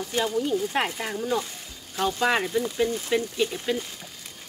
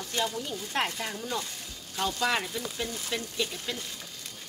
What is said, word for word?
เสียวผู้หญิงผู้ชายต่างมันเนาะเขาป้าเนี่ยเป็นเป็นเป็นเผ็ดเป็น